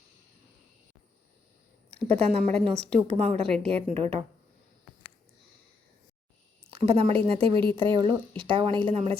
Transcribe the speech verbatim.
ഇപ്പോൾ തന്നെ നമ്മുടെ നൊസ്റ്റ് ഉപ്പുമാവ് ഇവിടെ റെഡി ആയിട്ടുണ്ട് കേട്ടോ. അപ്പോൾ നമ്മുടെ ഇന്നത്തെ വീഡിയോ ഇത്രയേ ഉള്ളൂ. ഇഷ്ടമാണെങ്കിൽ നമ്മുടെ